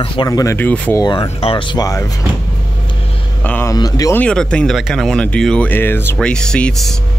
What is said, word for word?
what I'm gonna do for R S five. Um, the only other thing that I kind of want to do is race seats.